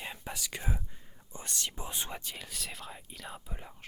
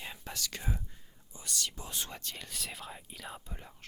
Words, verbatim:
parce que, aussi beau soit-il, c'est vrai, il est un peu large.